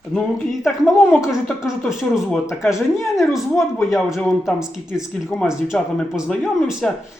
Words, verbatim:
Ну, і так малому кажу, так кажу, то все розвод. Та каже, ні, не розвод, бо я вже вон там скільки, з кількома з дівчатами познайомився,